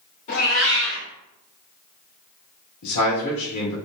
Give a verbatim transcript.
Besides which, the